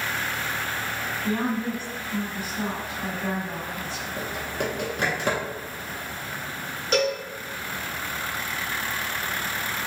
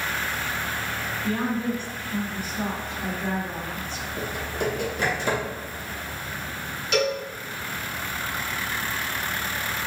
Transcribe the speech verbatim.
Beyond this can be stopped by drag lines.